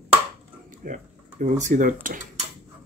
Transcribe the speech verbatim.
Yeah, you will see that